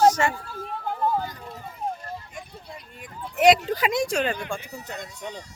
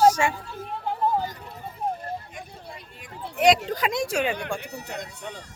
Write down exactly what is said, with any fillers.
একটুখানি চড়াবে, কতক্ষণ চড়াবে?